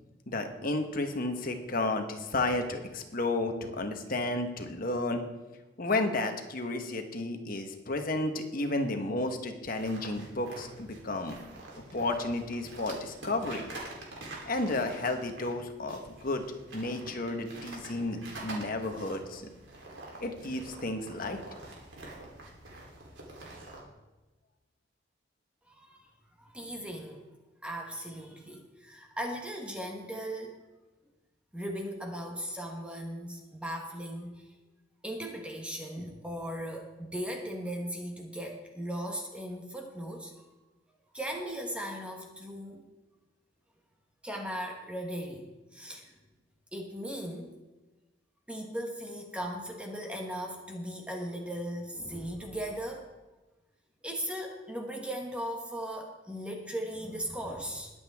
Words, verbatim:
The intrinsic uh, desire to explore, to understand, to learn. When that curiosity is present, even the most challenging books become opportunities for discovery, and a healthy dose of good natured teasing never hurts. It keeps things light. Teasing, absolutely. A little gentle ribbing about someone's baffling interpretation or their tendency to get lost in footnotes can be a sign of true camaraderie. It means people feel comfortable enough to be a little silly together. It's a lubricant of uh, literary discourse.